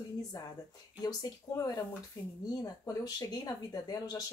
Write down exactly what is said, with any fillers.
masculinizada. E eu sei que como eu era muito feminina, quando eu cheguei na vida dela, eu já cheguei